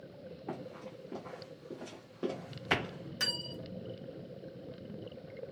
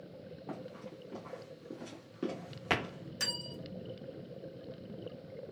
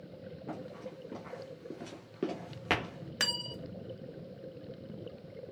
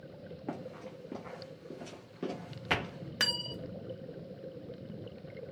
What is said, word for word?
(no speech)